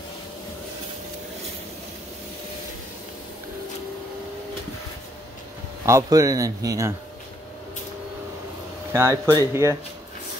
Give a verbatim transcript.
I'll put it in here. Can I put it here?